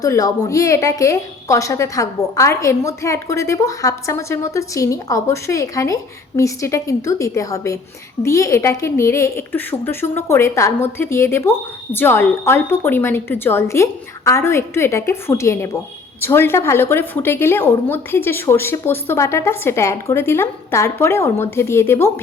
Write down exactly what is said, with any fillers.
তো লবণ দিয়ে এটাকে কষাতে থাকবো। আর এর মধ্যে অ্যাড করে দেব হাফ চামচের মতো চিনি। অবশ্যই এখানে মিষ্টিটা কিন্তু দিতে হবে। দিয়ে এটাকে নেড়ে একটু শুকনো শুকনো করে তার মধ্যে দিয়ে দেব জল, অল্প পরিমাণ একটু জল দিয়ে আরও একটু এটাকে ফুটিয়ে নেব। ঝোলটা ভালো করে ফুটে গেলে ওর মধ্যে যে সর্ষে পোস্ত বাটাটা সেটা অ্যাড করে দিলাম। তারপরে ওর মধ্যে দিয়ে দেব